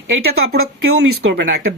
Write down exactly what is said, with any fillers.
এইটা তো আপনারা কেউ মিস করবে না, একটা